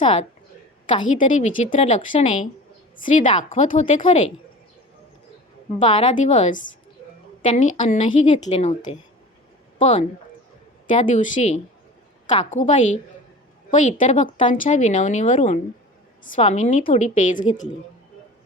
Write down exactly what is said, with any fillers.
अवस्थात काहीतरी विचित्र लक्षणे श्री दाखवत होते खरे. बारा दिवस त्यांनी अन्नही घेतले नव्हते. पण त्या दिवशी काकूबाई व इतर भक्तांच्या विनवणीवरून स्वामींनी थोडी पेज घेतली.